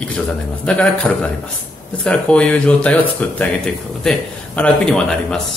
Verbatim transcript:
いく状態になります。だから軽くなります。ですからこういう状態を作ってあげていくことで、まあ、楽にもなります